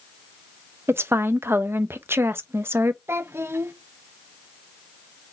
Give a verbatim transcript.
Its fine colour and picturesqueness are